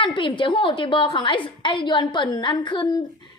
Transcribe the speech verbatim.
อันปิ่มจะหู้จีบอของไอ้ไอ้ยวนเปิ่นอันขึ้น